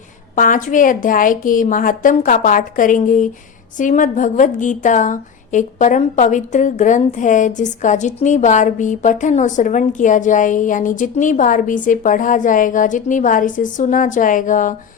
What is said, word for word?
पांचवें अध्याय के महात्म का पाठ करेंगे। श्रीमद् भगवद गीता एक परम पवित्र ग्रंथ है, जिसका जितनी बार भी पठन और श्रवण किया जाए, यानी जितनी बार भी इसे पढ़ा जाएगा, जितनी बार इसे सुना जाएगा,